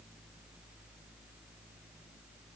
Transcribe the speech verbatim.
(no speech)